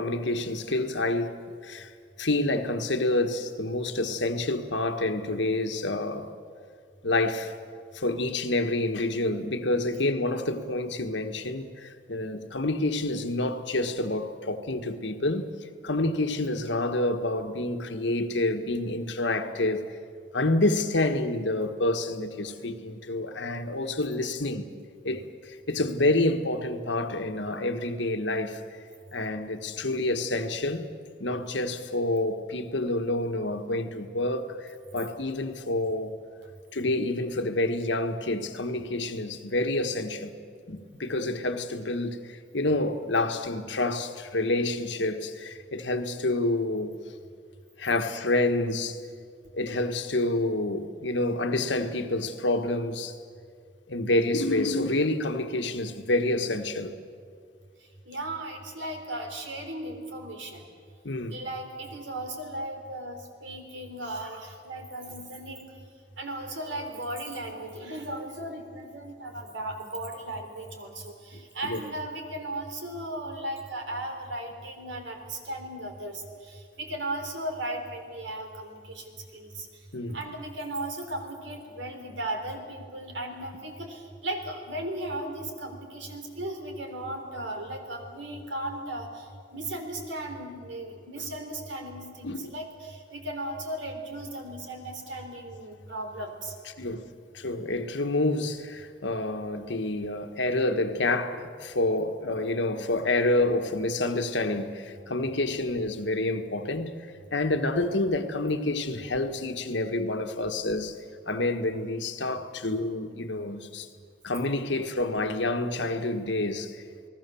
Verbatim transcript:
Communication skills, I feel I consider it's the most essential part in today's uh, life for each and every individual, because again, one of the points you mentioned, uh, communication is not just about talking to people. Communication is rather about being creative, being interactive, understanding the person that you're speaking to, and also listening. It it's a very important part in our everyday life, and it's truly essential, not just for people alone who are going to work, but even for today, even for the very young kids. Communication is very essential because it helps to build, you know, lasting trust, relationships. It helps to have friends. It helps to, you know, understand people's problems in various ways. So really, communication is very essential. Yeah, it's like uh, sharing information. Mm. Like it is also like uh, speaking or like uh, listening, and also like body language. It is also represent our ba- body language also, and uh, we can also like uh, have writing and understanding others. We can also write when we have communication skills, and we can also communicate well with the other people, and uh, we can, like uh, when we have these communication skills, we cannot uh, like uh, we can't uh, misunderstand misunderstanding things, like we can also reduce the misunderstanding problems. True, true. It removes uh, the uh, error, the gap for uh, you know for error or for misunderstanding. Communication is very important, and another thing that communication helps each and every one of us is, I mean, when we start to, you know s- communicate from our young childhood days,